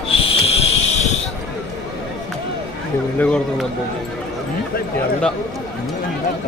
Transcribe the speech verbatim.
ఎండ కొడుతుంది ఎండ